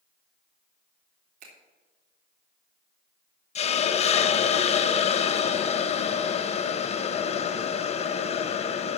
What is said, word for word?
(no speech)